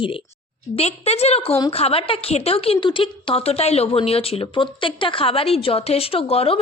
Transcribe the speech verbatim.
ঘিরে। দেখতে যেরকম, খাবারটা খেতেও কিন্তু ঠিক ততটাই লোভনীয় ছিল। প্রত্যেকটা খাবারই যথেষ্ট গরম